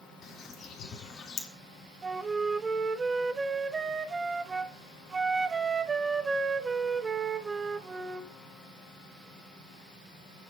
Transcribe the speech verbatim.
(no speech)